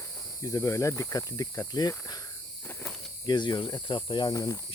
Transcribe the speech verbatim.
Biz de böyle dikkatli dikkatli geziyoruz. Etrafta yangın